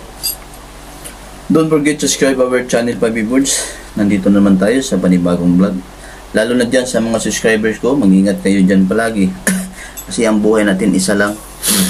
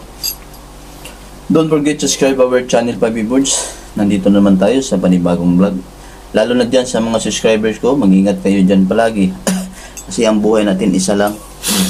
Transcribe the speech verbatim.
Don't forget to subscribe our channel, Papi Birds. Nandito naman tayo sa panibagong vlog. Lalo na dyan sa mga subscribers ko, mag-ingat kayo dyan palagi. Kasi ang buhay natin isa lang.